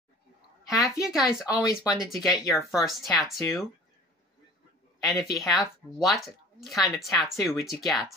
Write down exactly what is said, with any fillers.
Have you guys always wanted to get your first tattoo? And if you have, what kind of tattoo would you get?